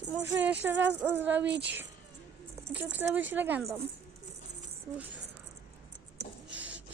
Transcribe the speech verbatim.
Muszę jeszcze raz zrobić, że chcę być legendą. Już.